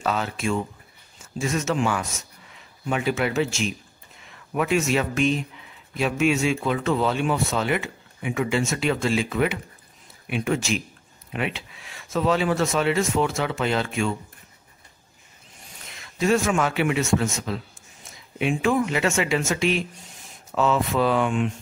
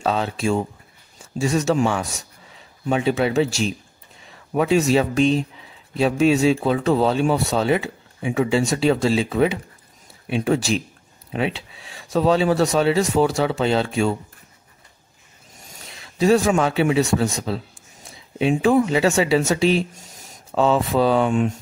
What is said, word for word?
r cube. This is the mass multiplied by g. What is F B? F B is equal to volume of solid into density of the liquid into g, right? So volume of the solid is four thirds pi r cube. This is from Archimedes principle. Into, let us say, density of um,